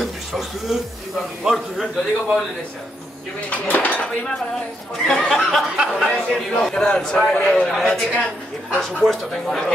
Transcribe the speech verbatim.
Yo digo Pablo Iglesias. Yo me decía, la prima palabra es... Y por supuesto tengo